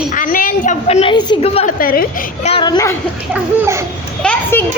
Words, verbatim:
అన్నయ్య అని చెప్పండి సిగ్గుపడతారు ఎవరన్నా ఏ సిగ్గు